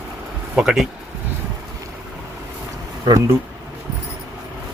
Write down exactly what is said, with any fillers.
ఒకటి రెండు